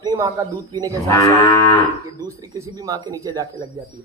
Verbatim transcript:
अपनी माँ का दूध पीने के साथ साथ ये दूसरी किसी भी माँ के नीचे जाके लग जाती है।